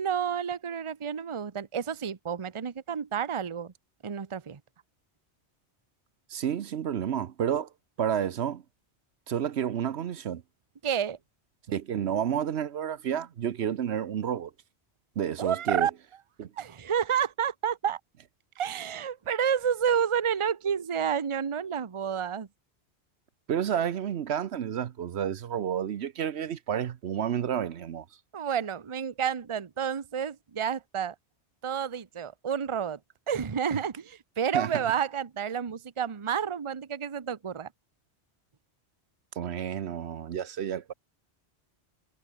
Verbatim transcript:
No, las coreografías no me gustan. Eso sí, vos me tenés que cantar algo en nuestra fiesta. Sí, sin problema, pero para eso solo quiero una condición. ¿Qué? Si es que no vamos a tener coreografía, yo quiero tener un robot de esos que... Pero eso se usan en los quince años, no en las bodas. Pero sabes que me encantan esas cosas, ese robot, y yo quiero que dispare espuma mientras bailemos. Bueno, me encanta. Entonces, ya está. Todo dicho, un robot. Pero me vas a cantar la música más romántica que se te ocurra. Bueno, ya sé ya cuál.